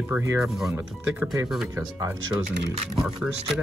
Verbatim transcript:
paper here. I'm going with the thicker paper because I've chosen to use markers today.